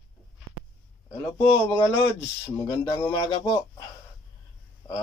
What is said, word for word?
Hello po mga Lods, magandang umaga po.